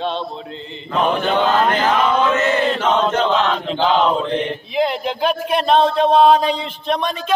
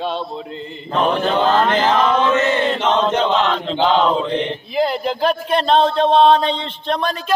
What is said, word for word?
गाओ रे नौजवान आओ रे नौजवान गाओ रे, ये जगत के नौजवान इस चमन के